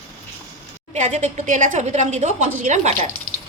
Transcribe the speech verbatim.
পেঁয়াজে তো একটু তেল আছে, ওর ভিতরে আমি দিয়ে দেবো পঞ্চাশ গ্রাম বাটার।